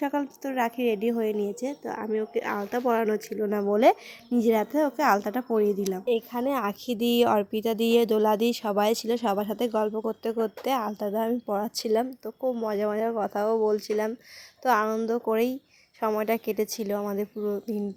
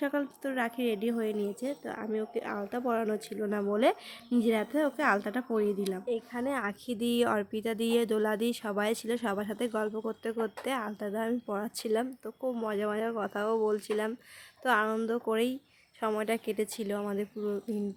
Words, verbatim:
সকাল তো রাখি রেডি হয়ে নিয়েছে, তো আমি ওকে আলতা পরানো ছিল না বলে নিজের হাতে ওকে আলতাটা পরিয়ে দিলাম। এখানে আখি দি, অর্পিতা দিয়ে, দোলা দি সবাই ছিল, সবার সাথে গল্প করতে করতে আলতাটা আমি পরাচ্ছিলাম। তো খুব মজা মজার কথাও বলছিলাম, তো আনন্দ করেই সময়টা কেটেছিল আমাদের পুরো দিন।